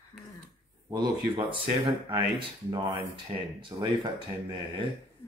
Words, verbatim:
Well, look, you've got seven, eight, nine, ten. So leave that ten there.